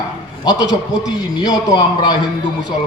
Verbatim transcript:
অথচ প্রতিনিয়ত আমরা হিন্দু মুসলমান